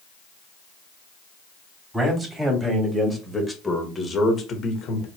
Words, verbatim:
Grant's campaign against Vicksburg deserves to be com-